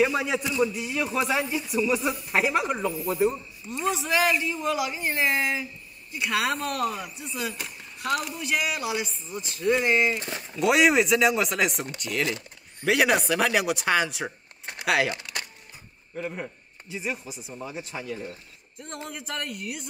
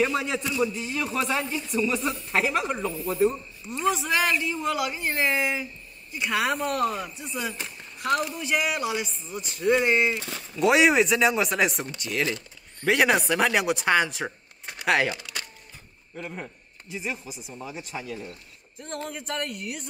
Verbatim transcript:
爹妈，你整个礼盒噻，你做我是开嘛个骆驼？不是礼物拿给你的，你看嘛，这是好东西拿来试吃的。我以为这两个是来送戒的，没想到是嘛两个铲锤儿。哎呀，喂老板，你这货是从哪个传进来的？这是我给找的意思。